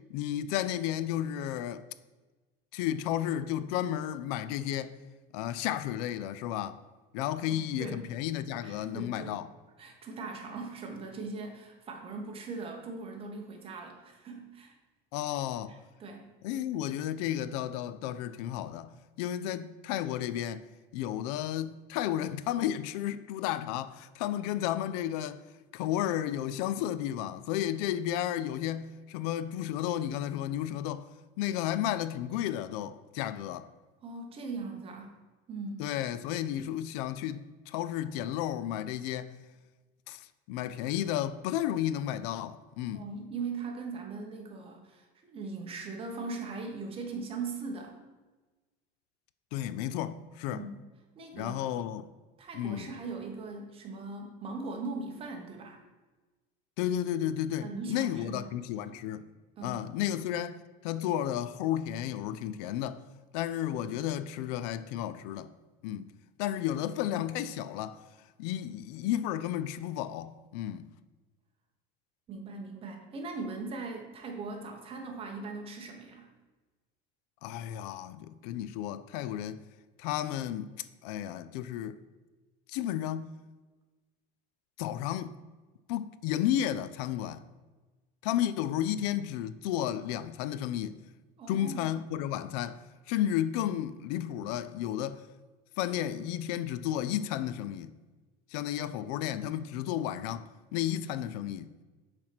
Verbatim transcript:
你在那边就是去超市就专门儿买这些呃下水类的是吧？然后可以以很便宜的价格能买到。猪大肠什么的这些法国人不吃的，中国人都领回家了。哦，对，哎，我觉得这个倒倒倒是挺好的，因为在泰国这边，有的泰国人他们也吃猪大肠，他们跟咱们这个口味儿有相似的地方，所以这边儿有些什么猪舌头，你刚才说牛舌头，那个还卖的挺贵的都价格。哦，这个样子啊，嗯，对，所以你说想去超市捡漏儿买这些买便宜的，不太容易能买到。嗯。哦，因为它跟咱们那个饮食的方式还有些挺相似的。对，没错儿是。嗯，那然个后，泰国是嗯，还有一个什么芒果糯米饭，对吧？对对对对对对，嗯，你喜那个我倒欢那个吗？挺喜欢吃啊。嗯，那个虽然它做的齁甜，有时候挺甜的，但是我觉得吃着还挺好吃的。嗯，但是有的分量太小了，一一份儿根本吃不饱。嗯。明白明白。哎，那你们在泰国早餐的话，一般都吃什么呀？哎呀，就跟你说，泰国人他们，哎呀，就是基本上早上不营业的餐馆，他们有时候一天只做两餐的生意，中餐哦，或者晚餐，甚至更离谱的，有的饭店一天只做一餐的生意，像那些火锅店，他们只做晚上那一餐的生意。